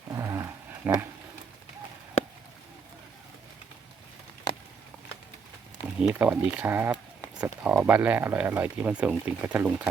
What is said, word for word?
นะวันนี้สวัสดีครับสตอบ้านแรกอร่อยๆที่บ้านสวนลุงสิงห์พัทลุงครับ